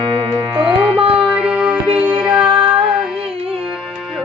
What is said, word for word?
তোমার